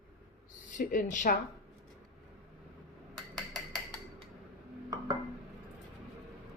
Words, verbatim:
un chat.